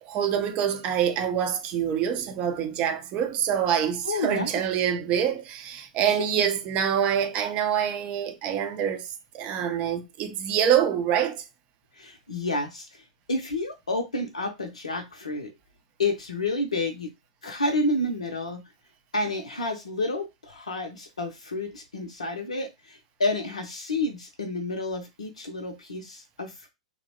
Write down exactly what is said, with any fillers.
Hold on, because I, I was curious about the jackfruit, so I Oh, searched a nice. little bit. And yes, now I, I know I I understand it. It's yellow, right? Yes. If you open up a jackfruit, it's really big. You cut it in the middle, and it has little pods of fruits inside of it, and it has seeds in the middle of each little piece of fruit.